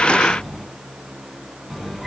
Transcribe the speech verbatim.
(no speech)